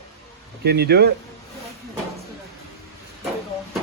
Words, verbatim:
Can you do it?